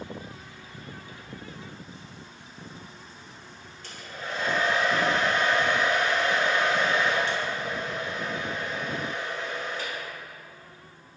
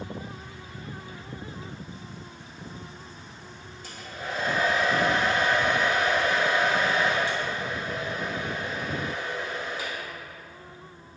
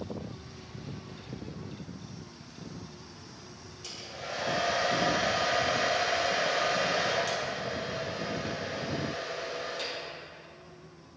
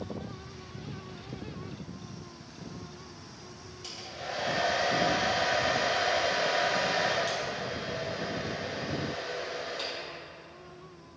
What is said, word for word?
(no speech)